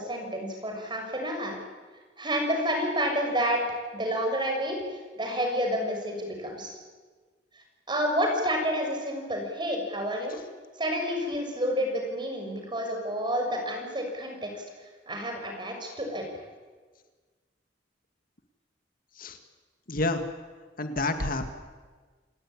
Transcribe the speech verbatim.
sentence for half an hour. And the funny part is that the longer I wait, the heavier the message becomes. Uh, what started as a simple, hey, how are you? Suddenly feels loaded with meaning because of all the unsaid context I have attached to it. Yeah, and that hap-